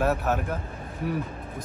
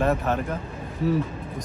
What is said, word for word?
थार का